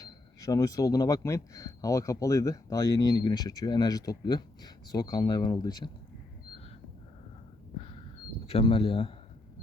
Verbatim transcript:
Şu an uysal olduğuna bakmayın. Hava kapalıydı. Daha yeni yeni güneş açıyor. Enerji topluyor. Soğukkanlı hayvan olduğu için. Mükemmel ya.